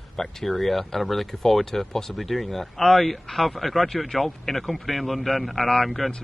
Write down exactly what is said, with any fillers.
bacteria, and I'm really looking forward to possibly doing that. I have a graduate job in a company in London, and I'm going to